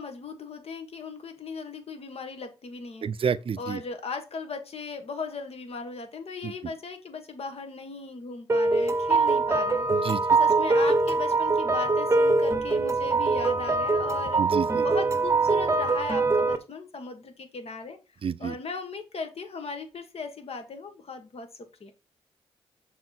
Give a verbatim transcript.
मजबूत होते हैं कि उनको इतनी जल्दी कोई बीमारी लगती भी नहीं है। एग्ज़ैक्टली जी। और आजकल बच्चे बहुत जल्दी बीमार हो जाते हैं, तो यही जी। वजह है कि बच्चे बाहर नहीं घूम पा रहे हैं, खेल नहीं पा रहे हैं। जी, जी। सच में आपके बचपन की बातें सुन कर के मुझे भी याद आ गया और जी, जी। बहुत खूबसूरत रहा है आपका बचपन समुद्र के किनारे जी, जी। और मैं उम्मीद करती हूँ हमारी फिर से ऐसी बातें हों। बहुत-बहुत शुक्रिया।